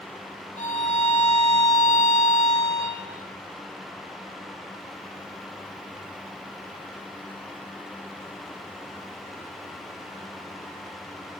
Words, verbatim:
(no speech)